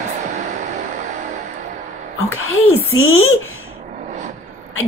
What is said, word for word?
Okay, see?